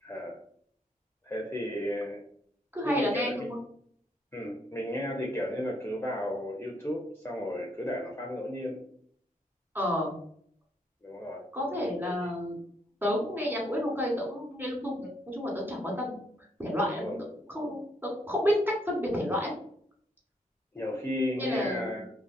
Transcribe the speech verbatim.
À, thế thì Cứ hay mình là kiểu nghe như thôi. ừ, mình nghe thì kiểu như là cứ vào YouTube xong rồi cứ để nó phát ngẫu nhiên. Ờ, Đúng rồi. có thể Thế là thì tớ cũng nghe nhạc của ét ok, tớ cũng nghe lung tung, nói chung là tớ chả quan tâm thể loại đúng lắm, rồi. tớ cũng không tớ cũng không biết cách phân biệt thể loại ấy. Nhiều khi Nên nghe là